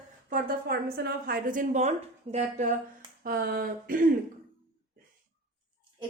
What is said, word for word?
for the formation of hydrogen bond, that uh, uh,